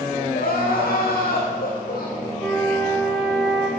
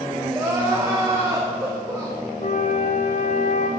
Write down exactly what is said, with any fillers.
(no speech)